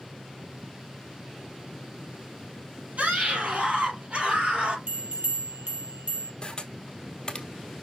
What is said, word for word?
(no speech)